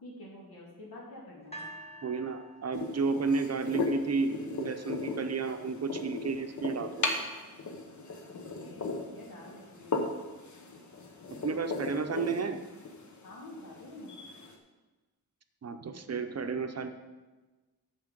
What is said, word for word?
ठीक है, हो गया। उसके बाद क्या करना है? हो गया ना। अब जो अपन ने गार्लिक ली थी, लहसुन की कलियां, उनको छील के इसमें डाल दो। अपने पास खड़े मसाले हैं? हाँ, तो फिर खड़े मसाले